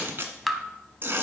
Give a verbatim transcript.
(no speech)